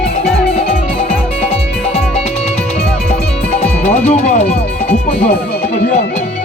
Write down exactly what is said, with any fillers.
Rajubhai Bhupatbhai